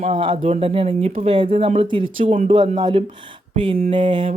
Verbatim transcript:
അതുകൊണ്ട് തന്നെയാണ് ഇനിയിപ്പോൾ വേദന നമ്മൾ തിരിച്ചു കൊണ്ടുവന്നാലും പിന്നെ